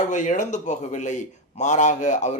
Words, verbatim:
இழந்து போகவில்லை, மாறாக அவர்